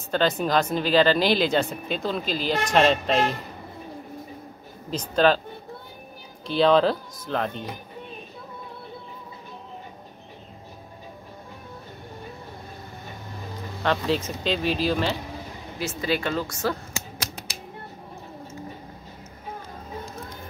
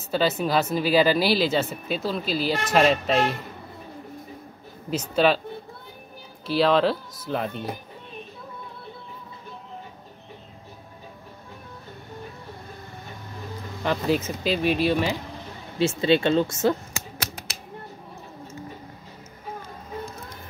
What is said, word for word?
इस तरह सिंहासन वगैरह नहीं ले जा सकते तो उनके लिए अच्छा रहता है। ये बिस्तरा किया और सुला दिए। आप देख सकते हैं वीडियो में बिस्तरे का लुक्स।